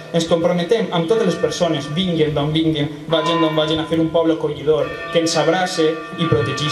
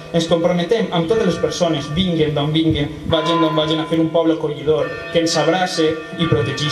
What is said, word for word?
Ens comprometem amb totes les persones, vinguen d'on vinguen, vagin d'on vagin, a fer un poble acollidor, que ens abrace i protegís.